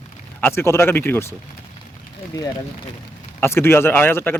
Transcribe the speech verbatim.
আজকে কত টাকা বিক্রি করছো? আজকে দুই হাজার আড়াই হাজার টাকা